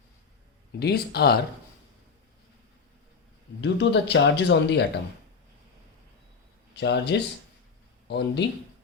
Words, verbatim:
These are due to the charges on the atom. Charges on the